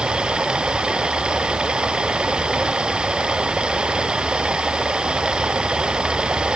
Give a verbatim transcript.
(no speech)